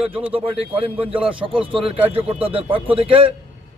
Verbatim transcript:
জনতা party Karimganj জেলার সকল স্তরের কার্যকর্তাদের পক্ষ থেকে